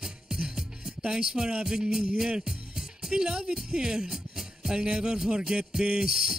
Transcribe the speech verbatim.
Thanks for having me here. I love it here. I'll never forget this.